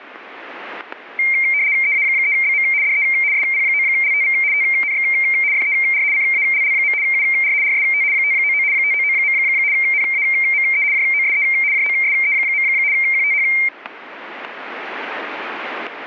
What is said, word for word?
(no speech)